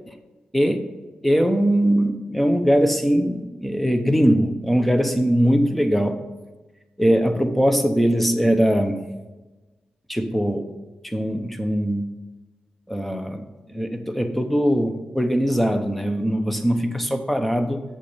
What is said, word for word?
E é um, é um lugar assim, é, gringo, é um lugar assim muito legal. É, a proposta deles era, tipo, tinha um, tinha um ah, é, é to- é todo organizado, né? Não- Você não fica só parado